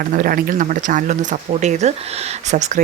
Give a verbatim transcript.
കാണുന്നവരാണെങ്കിൽ നമ്മുടെ ചാനലൊന്ന് സപ്പോർട്ട് ചെയ്ത് സബ്സ്ക്രൈബ്